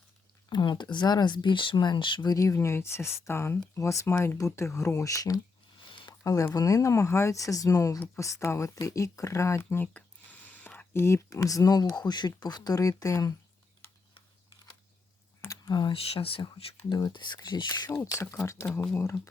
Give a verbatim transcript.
От, зараз більш-менш вирівнюється стан, у вас мають бути гроші, але вони намагаються знову поставити і крадник, і знову хочуть повторити. Зараз я хочу подивитися, скажіть, що ця карта говорить